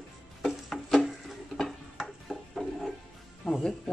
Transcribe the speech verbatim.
നമുക്ക്